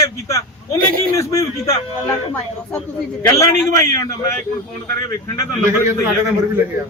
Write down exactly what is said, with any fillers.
ਕੀਤਾ ਉਹਨੇ ਕੀ ਮਿਸਬਿਹੇਵ ਕੀਤਾ ਗੱਲਾਂ ਨਹੀਂ ਘੁਮਾਈ ਜਾਂਦਾ। ਮੈਂ ਇੱਕ ਫੋਨ ਕਰਕੇ ਵੇਖਣ ਦਾ ਤੁਹਾਨੂੰ ਨੰਬਰ ਵੀ ਲੱਗਿਆ